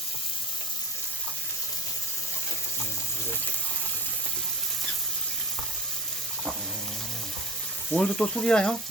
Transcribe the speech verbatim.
음, 오늘도 또 술이야, 형?